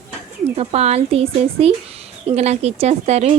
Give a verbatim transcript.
ఇంకా పాలు తీసేసి ఇంకా నాకు ఇచ్చేస్తారు.